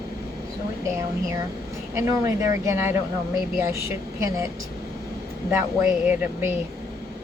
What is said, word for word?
So we're down here. And normally there again, I don't know, maybe I should pin it. That way it'll be